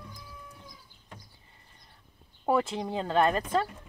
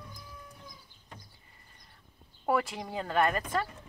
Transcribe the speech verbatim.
Очень мне нравится.